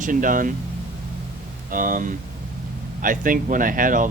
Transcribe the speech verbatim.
done. Um, I think when I had all